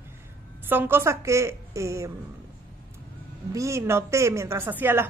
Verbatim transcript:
Son cosas que eh, vi, noté mientras hacía las